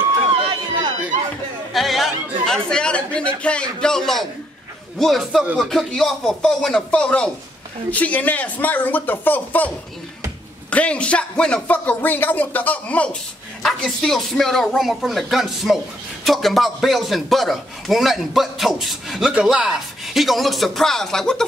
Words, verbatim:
Hey, I, I say I done been and came dolo. Wood stuck with cookie off a foe in a photo. Cheating ass Myron with the fofo. Game shot win a fuck a ring, I want the utmost. I can still smell the aroma from the gun smoke. Talking about bells and butter, want nothing but toast. Look alive, he gon' look surprised like what the